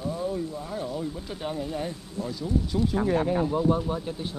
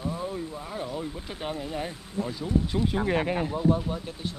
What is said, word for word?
Ôi quá rồi, bít hết trơn này vậy. Rồi xuống xuống xuống ghe cái. Quá quá quá cho tôi